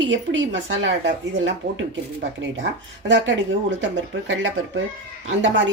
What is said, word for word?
எப்படி மசாலா இதெல்லாம் போட்டு வைக்கிறதுன்னு பார்க்குறீடா. அதான் கடுகு, உளுத்தம்பருப்பு, கடலைப்பருப்பு அந்த மாதிரி